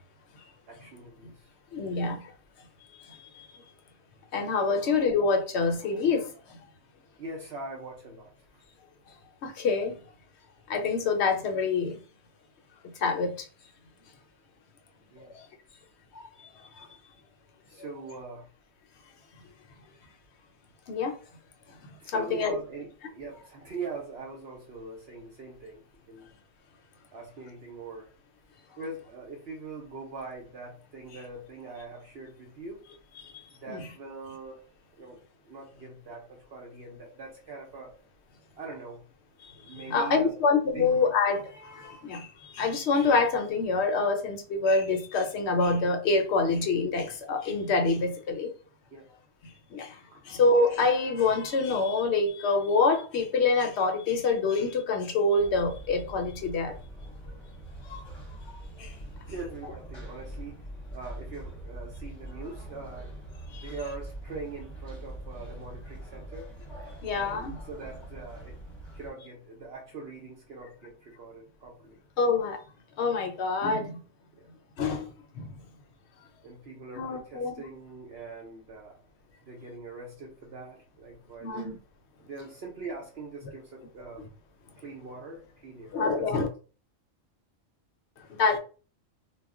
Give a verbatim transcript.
Yeah. And how about you? Do you watch uh, series? Yes, I watch a lot. Okay. I think so. That's a very good habit. Yeah. So, uh, Yeah. Something else. so any, yeah, something else. I was also uh, saying the same thing. You can ask me anything more. Because uh, if we will go by that thing, the thing I have shared with you, that will, you know, not give that much quality, and that, that's kind of a, I don't know, Uh, maybe I uh, just want they. to add, yeah, I just want to add something here. Uh, since we were discussing about the air quality index uh, in Delhi, basically. Yeah. Yeah. So I want to know, like, uh, what people and authorities are doing to control the air quality there. They're doing nothing, honestly. Uh, if you've uh, seen the news, uh, they are spraying in front of uh, the monitoring center, and Yeah. so that uh, it cannot get the actual readings cannot get recorded properly. Oh my. Oh my God. Yeah, and people are Okay. protesting, and uh, they're getting arrested for that. Like while they're they're simply asking, just give us a uh, clean water, clean air. That's Okay. it. That